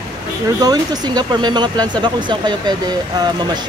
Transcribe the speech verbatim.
We're going to Singapore. May mga plans na ba kung saan kayo pwede uh, mamasyal?